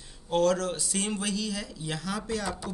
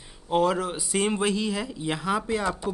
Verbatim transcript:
और सेम वही है, यहाँ पे आपको